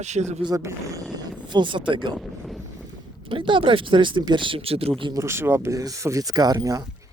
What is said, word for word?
się, żeby zabili wąsatego. No i dobra, w czterdziestym pierwszym czy drugim ruszyłaby sowiecka armia